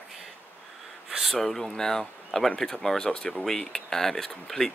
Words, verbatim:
for so long now. I went and picked up my results the other week and it's complete